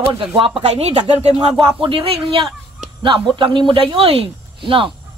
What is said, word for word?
Kagwapa kay ni, dagan kay mga gwapo diri niya. Naabot lang nimo dayoy. No.